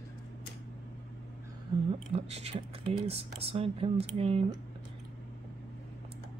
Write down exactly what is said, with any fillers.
Uh, let's check these side pins again.